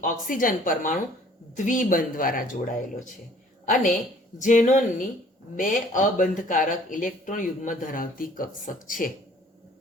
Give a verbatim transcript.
Oxygen પરમાણુ દ્વિબંધ દ્વારા જોડાયેલો છે અને ઝેનોનની બે અબંધકારક ઇલેક્ટ્રોન યુગ્મ ધરાવતી કક્ષક છે.